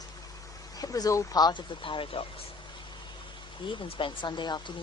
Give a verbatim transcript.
It was all part of the paradox. We even spent Sunday afternoon